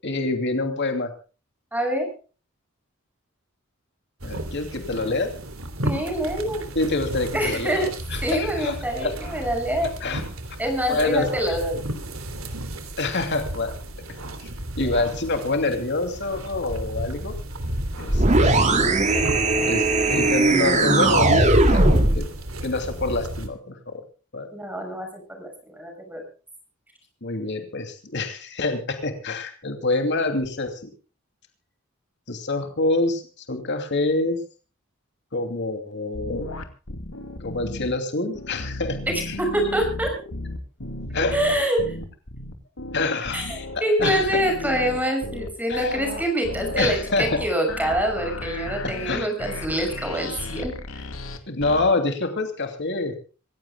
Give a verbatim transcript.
Y viene un poema. A ver. ¿Quieres que te lo lea? Sí, léelo. ¿Sí te gustaría que te lo lea? Sí, me gustaría que me la leas. Es más, bueno, déjate la leo. Bueno, igual si me pongo nervioso o algo. Que no sea por lástima, por favor. Bueno. No, no va a ser por lástima, no te preocupes. Muy bien, pues el poema dice así. Tus ojos son cafés como, como el cielo azul. ¿Qué clase de poema es ese? ¿No crees que invitaste a la chica equivocada? Porque yo no tengo ojos azules como el cielo. No, dije ojos café.